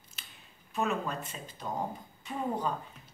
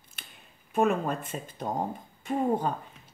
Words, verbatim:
pour le mois de septembre pour